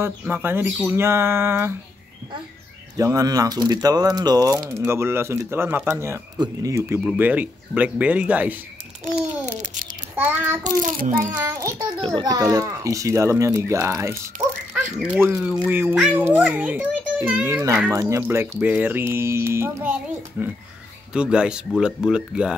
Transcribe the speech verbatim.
Makanya dikunyah. Hah? Jangan langsung ditelan dong, nggak boleh langsung ditelan makannya. Uh, ini Yupi blueberry, blackberry guys. Nih, sekarang aku mau buka hmm. yang itu dulu. Coba kita lihat isi dalamnya nih guys. Uh, ah. Wih, wih, wih, wih. Itu, itu, ini namanya blackberry. Oh, berry. Hmm. Tuh guys, bulat-bulat guys.